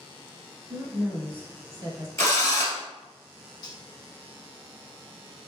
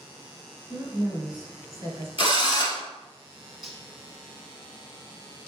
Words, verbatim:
Who knows, said I.